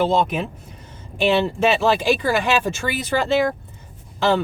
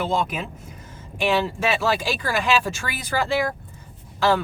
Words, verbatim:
walk in. And that like acre and a half of trees right there, um,